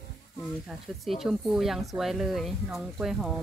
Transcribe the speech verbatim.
นี่ค่ะชุดสีชมพูยังสวยเลยน้องกล้วยหอม